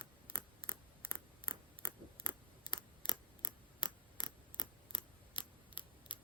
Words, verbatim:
(no speech)